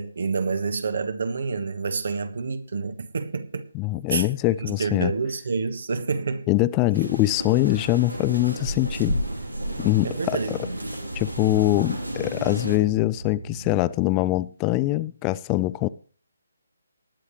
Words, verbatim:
Ainda mais nesse horário da manhã, né? Vai sonhar bonito, né? Não, eu nem sei o que eu vou Os teus sonhar. belos sonhos. E detalhe, os sonhos já não fazem muito sentido. Hum, É a- verdade. a- Tipo, é, às vezes eu sonho que, sei lá, tô numa montanha caçando com